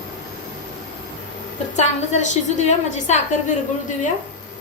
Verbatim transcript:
तर चांगलं जरा शिजू देऊया, म्हणजे साखर विरघळू देऊया